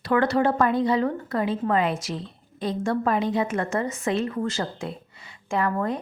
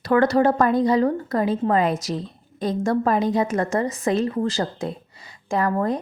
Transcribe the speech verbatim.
थोडं थोडं पाणी घालून कणिक मळायची. एकदम पाणी घातलं तर सैल होऊ शकते, त्यामुळे